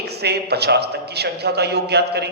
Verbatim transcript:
एक से पचास तक की संख्या का योग ज्ञात करेंगे।